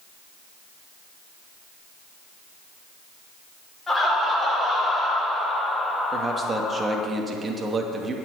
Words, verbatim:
Perhaps that gigantic intellect of you